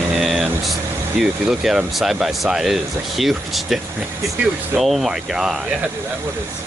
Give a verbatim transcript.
And you, if you look at them side by side, it is a huge difference. Huge difference. Oh my god. Yeah, dude, that one is